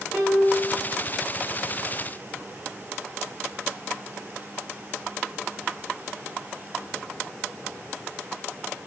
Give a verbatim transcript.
(no speech)